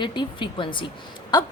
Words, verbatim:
Negative frequency. अब